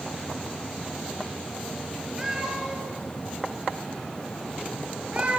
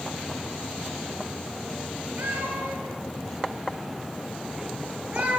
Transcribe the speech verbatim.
(no speech)